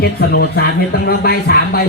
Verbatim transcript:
เฮ็ดสโนดสารเฮ็ดตั้งแต่ใบสามใบ